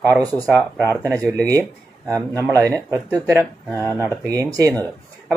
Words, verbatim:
കാറോസൂസ പ്രാർത്ഥന ചൊല്ലുകയും നമ്മൾ അതിന് പ്രത്യുത്തരം നടത്തുകയും ചെയ്യുന്നത്.